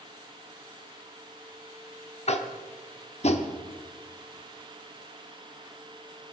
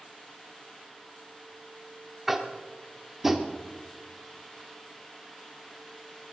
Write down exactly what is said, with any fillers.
(no speech)